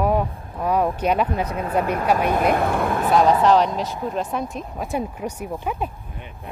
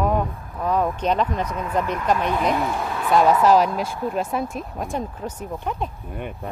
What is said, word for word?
Oh, oh, okay. Alafu natengeneza beli kama ile. Sawa sawa, nimeshukuru, asante. Wacha ni cross hivyo pale.